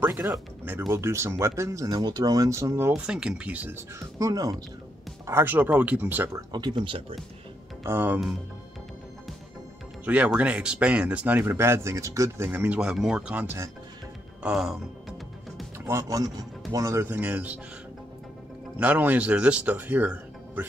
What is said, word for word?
break it up. Maybe we'll do some weapons and then we'll throw in some little thinking pieces. Who knows? Actually, I'll probably keep them separate. I'll keep them separate. Um, so yeah, we're going to expand. It's not even a bad thing. It's a good thing. That means we'll have more content. Um, one, one, one other thing is, not only is there this stuff here, but